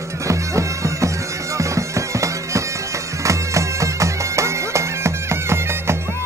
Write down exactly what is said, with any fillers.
(no speech)